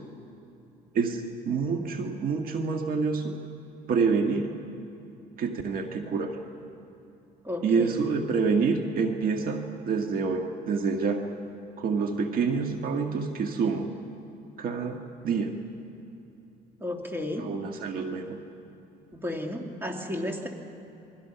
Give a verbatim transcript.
Es mucho, mucho más valioso prevenir que tener que curar. Ok, Y eso de prevenir empieza desde hoy, desde ya, con los pequeños hábitos que suman cada día ok. a una salud mejor. Bueno, así lo estaré